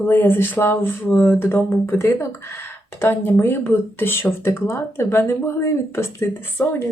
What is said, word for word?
Коли я зайшла в, додому в будинок, питання моє було, ти що, втекла? Тебе не могли відпустити, Соня?